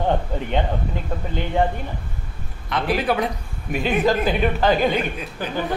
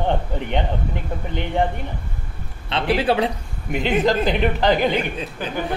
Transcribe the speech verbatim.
अरे यार अपने कपड़े ले जा दी ना, आपके भी कपड़े मेरे सब पेट उठा के लेके